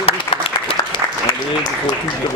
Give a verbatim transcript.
Allez,